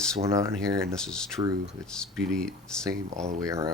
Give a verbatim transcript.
one on here, and this is true. It's beauty, same all the way around.